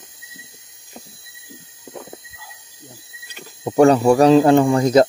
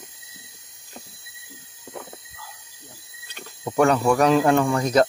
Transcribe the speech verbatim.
Opo lang, huwag kang ano, mahiga.